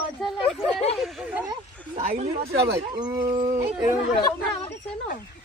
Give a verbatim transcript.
Silent সবাই এরকম করে। তোমরা আমাকে চেনো?